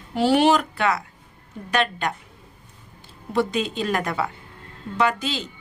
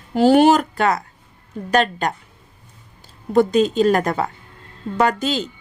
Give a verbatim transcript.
ಮೂರ್ಖ ದಡ್ಡ ಬುದ್ಧಿ ಇಲ್ಲದವ. ಬದಿ